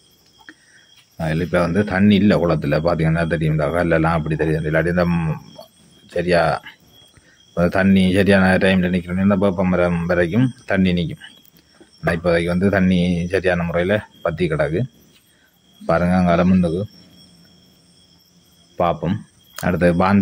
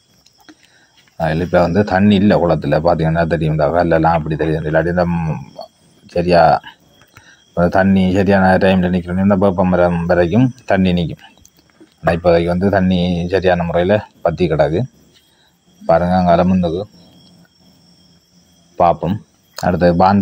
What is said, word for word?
அதில் இப்போ வந்து தண்ணி இல்லை குளத்தில் பார்த்தீங்கன்னா தெரியும். இந்த கல்லெல்லாம் அப்படி தெரியும். இல்லாட்டி இந்த சரியா தண்ணி சரியான டைமில் நிற்கணும். இந்த வேப்ப மரம் வரைக்கும் தண்ணி நிற்கும். ஆனால் இப்போதைக்கு வந்து தண்ணி சரியான முறையில் பற்றி கிடக்கு. பாருங்கள் அங்கே முன்னுக்கு பார்ப்போம். அடுத்து பான்